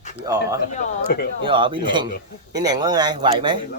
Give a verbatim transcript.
พี่อ๋อพี่อ๋อพี่เน่งพี่เน่งว่าไงไหวไหม